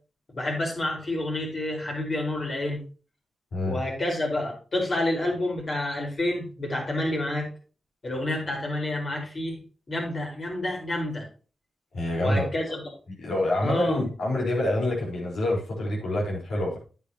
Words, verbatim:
بحب اسمع في اغنيه حبيبي يا نور العين. مم. وهكذا بقى تطلع للالبوم بتاع ألفين بتاع تملي معاك. الاغنيه بتاع تملي انا معاك فيه جامده جامده جامده. هي جامدة. وهكذا بقى. لو عامة اه. عمرو دياب الأغاني اللي كان بينزلها الفترة دي كلها كانت حلوة.